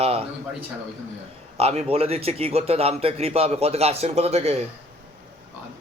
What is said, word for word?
আমি বলে দিচ্ছি কি করতে ধাম থেকে কৃপা হবে। কোথা থেকে আসছেন, কোথা থেকে?